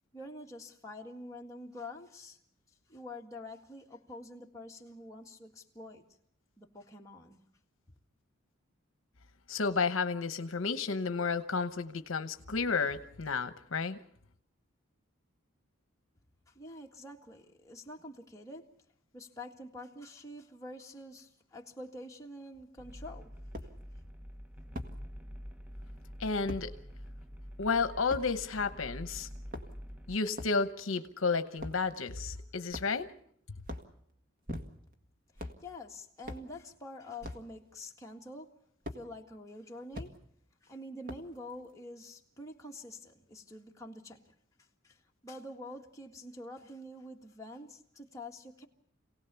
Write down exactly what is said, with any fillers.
You're not just fighting random grunts, you are directly opposing the person who wants to exploit the Pokemon. So, by having this information, the moral conflict becomes clearer now, right? Yeah, exactly. It's not complicated. Respect and partnership versus exploitation and control. And while all this happens, you still keep collecting badges. Is this right? Yes, and that's part of what makes Kanto feel like a real journey. I mean, the main goal is pretty consistent, is to become the champion. But the world keeps interrupting you with events to test your